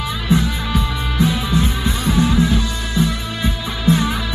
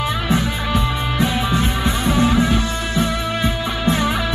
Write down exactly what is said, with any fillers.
(no speech)